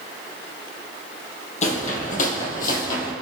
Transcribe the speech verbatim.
(no speech)